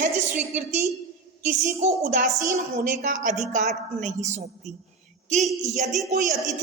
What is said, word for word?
सहज स्वीकृति किसी को उदासीन होने का अधिकार नहीं सौंपती कि यदि कोई अतिथि